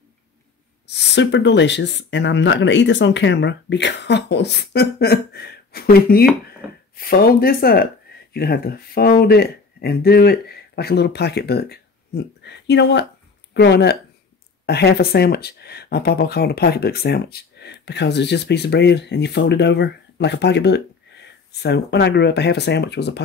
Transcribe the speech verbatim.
super delicious, and I'm not going to eat this on camera because when you fold this up, you're going to have to fold it and do it like a little pocketbook. You know what? Growing up, a half a sandwich, my papa called it a pocketbook sandwich because it's just a piece of bread and you fold it over like a pocketbook. So when I grew up, a half a sandwich was a pocketbook.